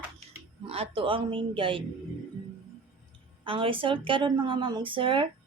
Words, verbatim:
ang ato ang main guide. Ang result karon mga ma'am ug sir,